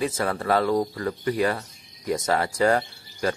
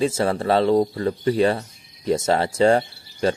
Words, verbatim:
jangan terlalu berlebih ya, biasa aja biar